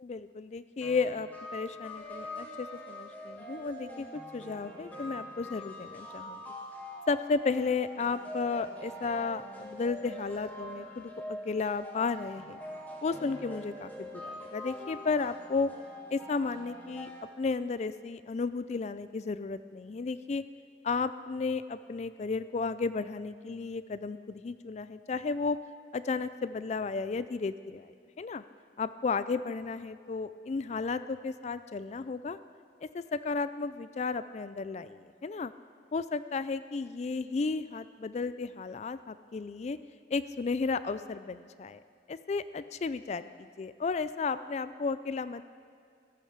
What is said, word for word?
बिल्कुल, देखिए आपकी परेशानी को मैं अच्छे से समझ गई हूँ और देखिए कुछ सुझाव हैं जो मैं आपको ज़रूर देना चाहूँगी। सबसे पहले आप अ, ऐसा बदलते हालातों में खुद को अकेला पा रहे हैं, वो सुन के मुझे काफ़ी बुरा लगा। देखिए पर आपको ऐसा मानने की अपने अंदर ऐसी अनुभूति लाने की ज़रूरत नहीं है। देखिए, आपने अपने करियर को आगे बढ़ाने के लिए ये कदम खुद ही चुना है, चाहे वो अचानक से बदलाव आया या धीरे-धीरे आया, है ना? आपको आगे बढ़ना है तो इन हालातों के साथ चलना होगा। ऐसे सकारात्मक विचार अपने अंदर लाइए, है ना? हो सकता है कि ये ही हाथ बदलते हालात आपके लिए एक सुनहरा अवसर बन जाए। ऐसे अच्छे विचार कीजिए और ऐसा अपने आप को अकेला मत